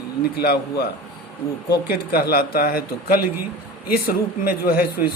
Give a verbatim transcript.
निकला हुआ वो कॉकेट कहलाता है, तो कलगी इस रूप में जो है सो